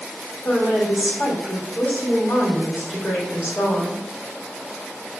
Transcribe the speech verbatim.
Her lead is spiked with glistening ornaments to break and strong.